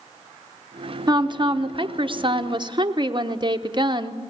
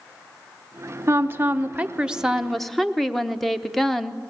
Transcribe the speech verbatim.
Tom, Tom, the piper's son was hungry when the day begun.